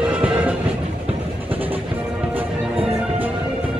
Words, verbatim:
(no speech)